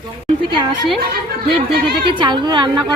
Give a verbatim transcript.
থেকে আসে গেট দেখে দেখে চালগুলো রান্না করে।